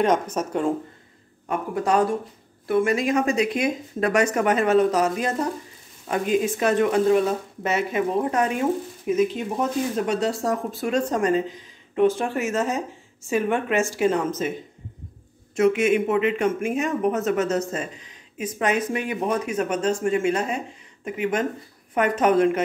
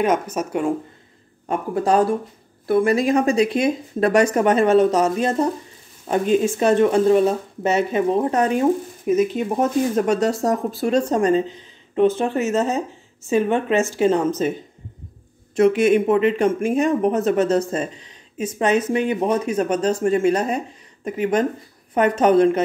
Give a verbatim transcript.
आपके साथ करूं, आपको बता दूं। तो मैंने यहाँ पे देखिए डब्बा इसका बाहर वाला उतार दिया था। अब ये इसका जो अंदर वाला बैग है वो हटा रही हूँ। ये देखिए बहुत ही ज़बरदस्त सा खूबसूरत सा मैंने टोस्टर ख़रीदा है सिल्वर क्रेस्ट के नाम से, जो कि इम्पोर्टेड कंपनी है और बहुत ज़बरदस्त है। इस प्राइस में ये बहुत ही ज़बरदस्त मुझे मिला है, तकरीबन फाइव थाउजेंड का।